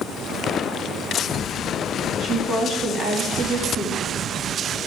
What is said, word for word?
She flushed and asked to be seated.